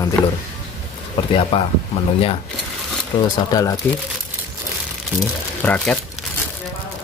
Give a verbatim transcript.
nanti lur seperti apa menunya. Terus ada lagi ini bracket